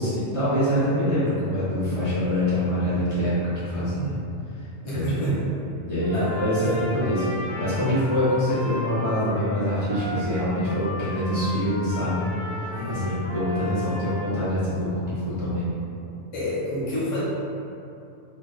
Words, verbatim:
Sim, talvez eu até me lembre como é do faixa branca e amarela, que época que fazia, que eu joguei. E aí talvez seja por isso. Mas Kung Fu é com certeza uma parada bem mais artística, se realmente for que nem dos filmes, sabe? Assim, perguntando isso, eu tenho vontade de assistir o Kung Fu também. É, o que eu falei